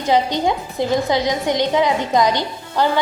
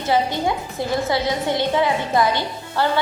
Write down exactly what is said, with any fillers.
जाती है। Civil surgeon से लेकर अधिकारी और